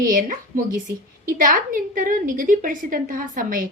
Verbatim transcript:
ಕ್ರಿಯೆಯನ್ನ ಮುಗಿಸಿ. ಇದಾದ ನಂತರ ನಿಗದಿಪಡಿಸಿದಂತಹ ಸಮಯ